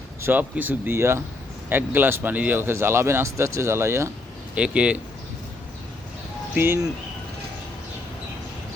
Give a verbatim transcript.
সব কিছু দিয়া এক গ্লাস পানি দিয়ে ওকে জ্বালাবেন, আস্তে আস্তে জ্বালাইয়া একে তিন